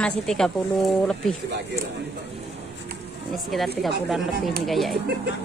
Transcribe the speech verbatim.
Masih tiga puluh lebih. Ini sekitar tiga puluhan lebih nih kayaknya.